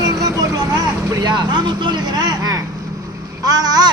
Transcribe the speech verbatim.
போடுவாங்க அப்படியா? நாம தோலுகிறேன். ஆனா